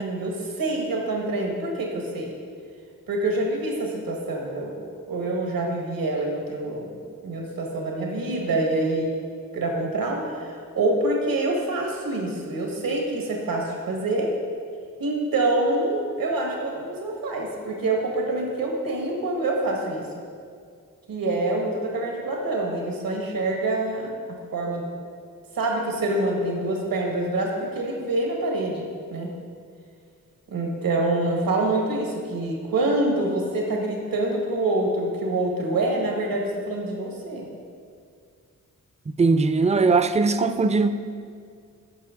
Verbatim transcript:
Eu sei que ela tá me traindo. Por que que eu sei? Porque eu já vivi essa situação, eu ou eu já vivi ela em outro em outra situação da minha vida, e aí gravou um trauma, ou porque eu faço isso, eu sei que isso é fácil de fazer, então eu acho que outra pessoa faz, porque é o comportamento que eu tenho quando eu faço isso, que é o mito da caverna de Platão. Ele só enxerga a forma, sabe que o ser humano tem duas pernas, dois braços, porque ele vê na parede, né? Então, eu falo muito isso, que quando você está gritando para o outro o que o outro é, na verdade você está falando de você. Entendi. Não, eu acho que eles confundiram